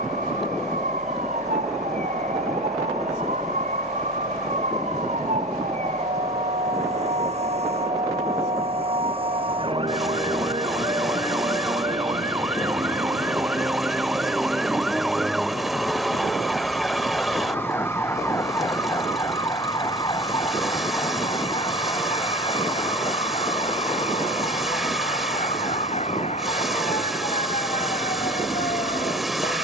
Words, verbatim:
(no speech)